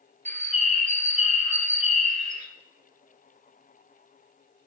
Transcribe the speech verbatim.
(no speech)